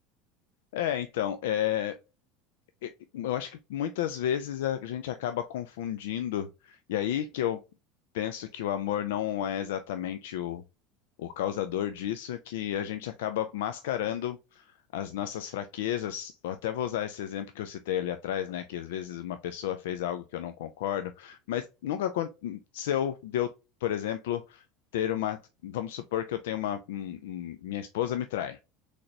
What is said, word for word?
É, então, é, e- eu acho que muitas vezes a gente acaba confundindo, e aí que eu penso que o amor não é exatamente o, o causador disso, é que a gente acaba mascarando as nossas fraquezas. Eu até vou usar esse exemplo que eu citei ali atrás, né? Que às vezes uma pessoa fez algo que eu não concordo, mas nunca aconteceu de eu, por exemplo, ter uma. Vamos supor que eu tenho uma. um- um- minha esposa me trai.